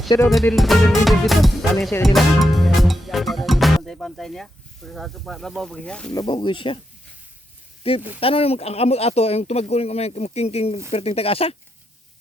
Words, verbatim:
Saya udah di di di di kami saya di mana? Pantai-pantainya. Satu Pak Babaw begitu ya. Babaw begitu ya. Tanong ang amot ato yung tumagkuling kami king-king perting tag-asa.